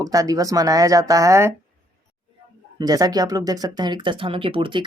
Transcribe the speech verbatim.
उपभोक्ता दिवस मनाया जाता है। जैसा कि आप लोग देख सकते हैं, रिक्त स्थानों की पूर्ति